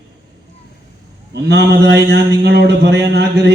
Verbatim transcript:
ഒന്നാമതായി ഞാൻ നിങ്ങളോട് പറയാൻ ആഗ്രഹിക്കുന്നു,